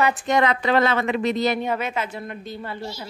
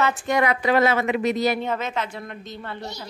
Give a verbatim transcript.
আজকে রাত্রেবেলা আমাদের বিরিয়ানি হবে, তার জন্য ডিম আলু এখানে